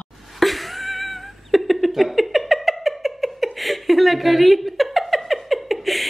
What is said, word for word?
La carina.